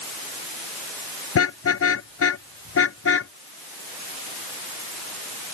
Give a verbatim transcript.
(no speech)